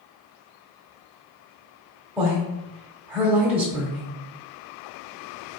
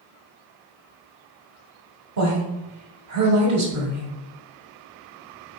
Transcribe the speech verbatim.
Why, her light is burning.